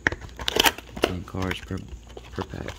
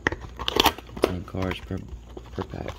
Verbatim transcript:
ten cards per per pack.